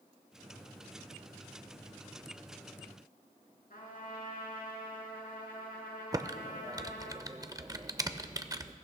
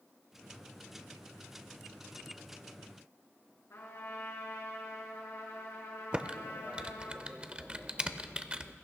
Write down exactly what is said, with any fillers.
(no speech)